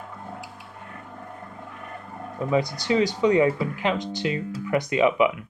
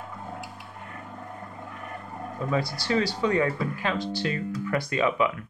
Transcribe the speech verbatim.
When motor two is fully open, count to two and press the up button.